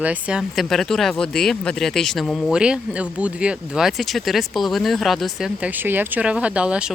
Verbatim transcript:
Температура води в Адріатичному морі в Будві двадцять чотири з половиною градуси. Так що я вчора вгадала, що